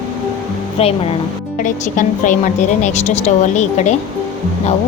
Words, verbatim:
Fry ಮಾಡೋಣ. ಈ ಕಡೆ ಚಿಕನ್ ಫ್ರೈ ಮಾಡ್ತಿದ್ರೆ ನೆಕ್ಸ್ಟ್ ಸ್ಟವಲ್ಲಿ ಈ ಕಡೆ ನಾವು